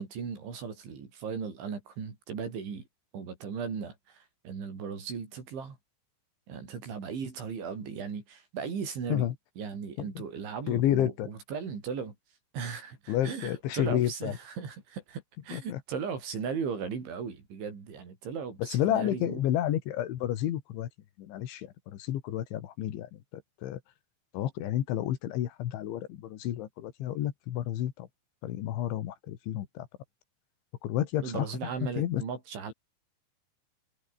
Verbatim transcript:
الأرجنتين وصلت للفاينل أنا كنت بدعي وبتمنى إن البرازيل تطلع، يعني تطلع بأي طريقة، ب- يعني بأي سيناريو. يعني انتوا العبوا شرير و- انت. وفعلا طلعوا. والله انت انت طلعوا في شرير س... فعلا. طلعوا في سيناريو غريب قوي بجد، يعني طلعوا بس بالله عليك بسيناريو. بالله عليك البرازيل وكرواتيا، يعني معلش يعني البرازيل وكرواتيا يا ابو حميد، يعني انت ت- توقع، يعني انت لو قلت لاي حد على الورق البرازيل وكرواتيا هيقول لك البرازيل طبعا، فريق مهاره ومحترفين وبتاع. ف- فكرواتيا بصراحه البرازيل مهما كانت عملت بس. ماتش على